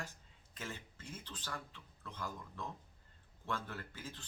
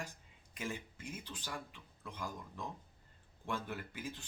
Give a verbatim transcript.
que el Espíritu Santo los adornó, cuando el Espíritu